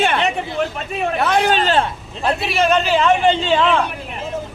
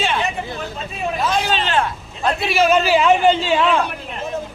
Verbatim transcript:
பத்திரிக்கை யாருமே இல்லையா?